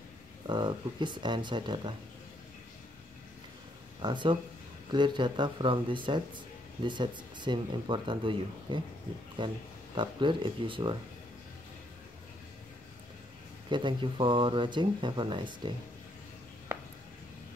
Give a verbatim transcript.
uh, cookies and set data. Also clear data from these sets. These sets seem important to you. Okay, you can tap clear if you sure. Okay, thank you for watching. Have a nice day.